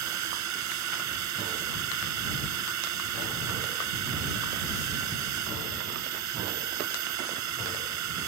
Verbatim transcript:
(no speech)